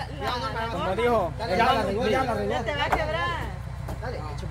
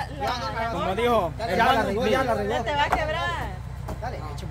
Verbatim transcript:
Como dijo, hermano, ya la regó. Te va a quebrar. Dale.